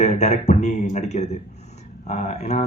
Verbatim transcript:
Direct பண்ணி நடிக்கிறது. ஏன்னா